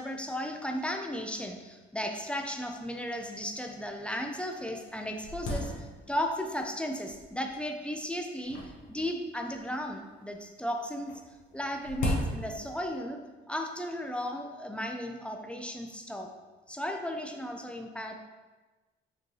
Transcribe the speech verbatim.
soil contamination. The extraction of minerals disturbs the land surface and exposes toxic substances that were previously deep underground. The toxins like remains in the soil after long mining operations stop. Soil pollution also impacts